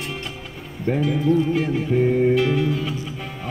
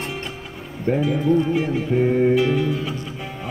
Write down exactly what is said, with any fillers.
dan mungkin